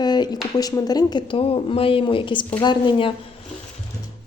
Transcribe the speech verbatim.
і купуєш мандаринки, то маємо якесь повернення